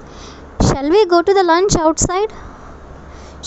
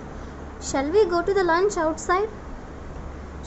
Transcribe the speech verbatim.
Shall we go to the lunch outside?